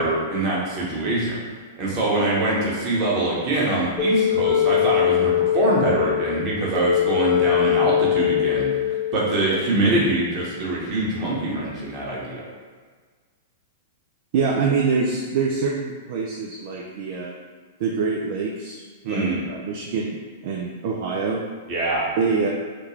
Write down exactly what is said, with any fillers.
in that situation. And so when I went to Sea Level again on the East Coast, I thought I was going to perform better again because I was going down in altitude again. But the humidity just threw a huge monkey wrench in that idea. Yeah, I mean, there's there's certain places like the uh, the Great Lakes, mm-hmm. like uh, Michigan and Ohio. Yeah. They uh,